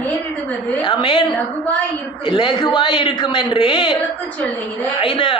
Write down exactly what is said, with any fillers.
லகுவாய் இருக்கும் என்று